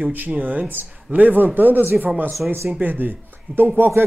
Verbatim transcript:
que eu tinha antes, levantando as informações sem perder. Então, qual que é a